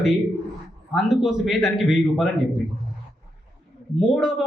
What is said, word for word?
అందుకోసమే దానికి వెయ్యి రూపాయలు అని చెప్పింది. మూడవ